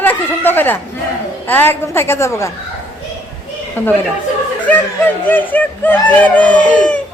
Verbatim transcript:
রাখো সুন্দর করে একদম থেকে যাবো গা সুন্দর করে